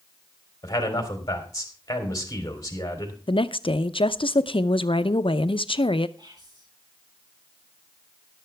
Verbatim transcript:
I've had enough of bats and mosquitoes, he added. The next day, just as the king was riding away in his chariot,